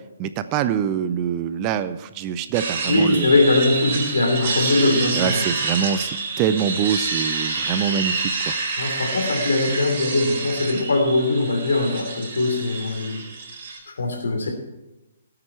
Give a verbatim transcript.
mais tu as pas le le là, Fuji Yoshida, tu as vraiment Oui, le avec un Fuji qui est un des premiers, bien là, sûr. c'est vraiment c'est tellement beau, c'est vraiment magnifique, quoi. Non, franchement, ça qui avait bien, je pense que c'est les trois gros yeux, on va dire, dans Tokyo, c'est vraiment joli. Je pense que c'est